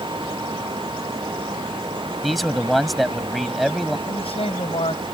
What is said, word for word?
These were the ones that would read every line.